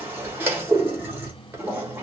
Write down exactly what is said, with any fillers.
(no speech)